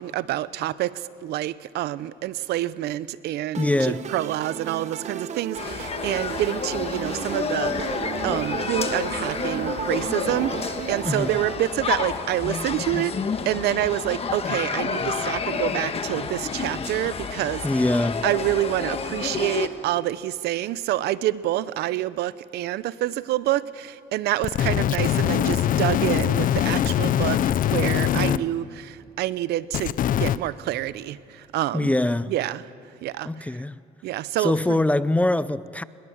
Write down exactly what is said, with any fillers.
about topics like um, enslavement and Yeah. Jim Crow laws and all of those kinds of things, and getting to you know some of the um, really unpacking racism. And so there were bits of that, like I listened to it, and then I was like, okay, I need to stop and go back to this chapter because Yeah. I really want to appreciate all that he's saying. So I did both audiobook and the physical book, and that was kind of nice. And then just dug in with the actual book where I knew I needed to get more clarity. Um, Yeah. yeah, yeah, Okay. yeah. So So for like more of a